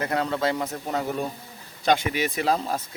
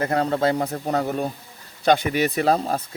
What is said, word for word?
এখানে আমরা বাইম মাছের পোনাগুলো চাষে দিয়েছিলাম। আজকে